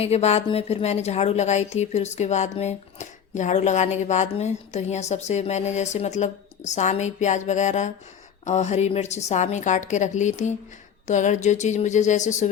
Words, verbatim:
के बाद में फिर मैंने झाड़ू लगाई थी। फिर उसके बाद में झाड़ू लगाने के बाद में तो यहाँ सबसे मैंने जैसे मतलब सामी प्याज वगैरह और हरी मिर्च सामी काट के रख ली थी। तो अगर जो चीज़ मुझे जैसे